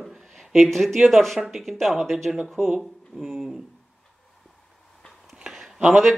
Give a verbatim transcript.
এই তৃতীয় দর্শনটি কিন্তু আমাদের জন্য খুব আমাদের